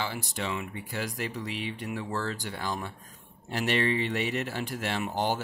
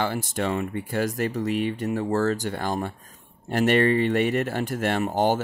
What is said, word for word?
and stoned, because they believed in the words of Alma. And they related unto them all that